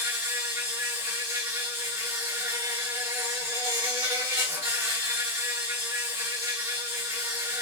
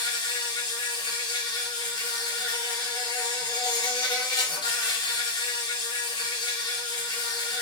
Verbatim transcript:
(no speech)